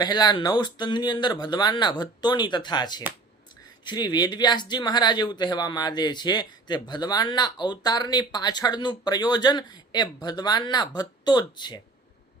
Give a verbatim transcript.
પહેલા નવ સ્કંદની અંદર ભગવાનના ભક્તોની કથા છે. શ્રી વેદવ્યાસજી મહારાજ એવું કહેવામાં આવે છે કે ભગવાનના અવતારની પાછળનું પ્રયોજન એ ભગવાનના ભક્તો જ છે.